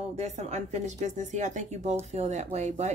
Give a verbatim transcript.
there's some unfinished business here. I think you both feel that way, but